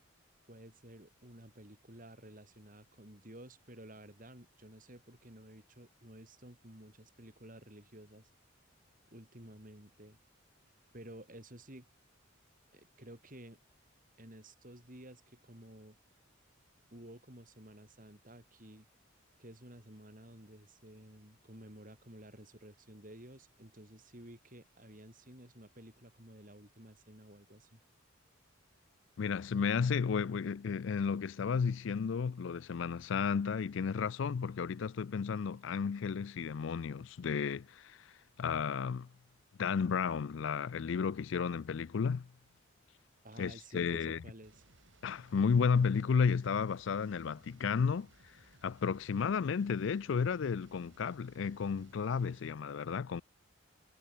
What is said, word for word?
Puede ser una película relacionada con Dios, pero la verdad yo no sé por qué no he dicho, no he visto muchas películas religiosas últimamente. Pero eso sí, eh, creo que en estos días que como hubo como Semana Santa aquí, que es una semana donde se conmemora como la resurrección de Dios, entonces sí vi que había en cines una película como de la última cena o algo así. Mira, se me hace, o- o- eh, eh, en lo que estabas diciendo, lo de Semana Santa, y tienes razón, porque ahorita estoy pensando Ángeles y Demonios de ah, Dan Brown, la- el libro que hicieron en película. Ah, sí, ya sé Este, cuál es. Muy buena película y estaba basada en el Vaticano, aproximadamente, de hecho, era del concable, eh, conclave se llama, ¿verdad?